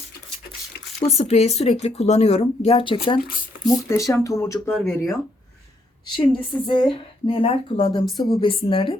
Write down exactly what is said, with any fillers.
Bu spreyi sürekli kullanıyorum. Gerçekten muhteşem tomurcuklar veriyor. Şimdi size neler kullandığım sıvı besinleri